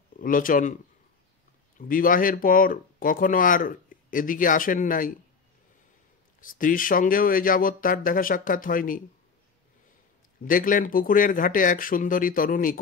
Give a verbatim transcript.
লোচন বিবাহের পর কখনো আর এদিকে আসেন নাই। স্ত্রীর সঙ্গেও এ যাবৎ তার দেখা সাক্ষাৎ হয়নি। দেখলেন পুকুরের ঘাটে এক সুন্দরী তরুণী